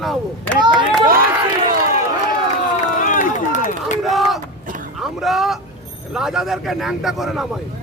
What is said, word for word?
আমরা আমরা রাজাদেরকে ন্যাংটা করে নামাই।